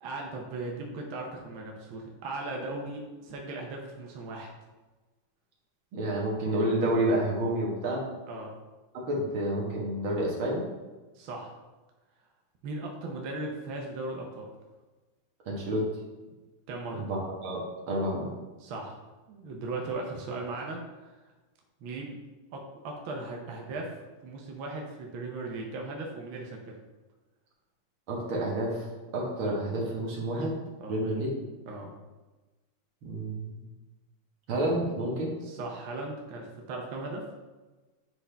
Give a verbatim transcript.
قاعد. طب دي ممكن تعرف تخمنها بسهولة. أعلى دوري سجل أهداف في موسم واحد. يعني ممكن نقول الدوري بقى هجومي وبتاع. اه اعتقد ممكن الدوري الاسباني. صح. مين أكتر مدرب فاز بدوري الأبطال؟ انشيلوتي. كام مرة؟ اربع مرات اربع مرات. صح. دلوقتي هو آخر سؤال معانا. مين أك- أكتر ه- أهداف في موسم واحد في البريمير ليج؟ كام هدف ومين اللي سجلهم؟ اكتر اهداف اكتر اهداف في موسم واحد اه بريمير ليج. اه مم. هالاند ممكن. صح، هالاند. كان تعرف كام هدف؟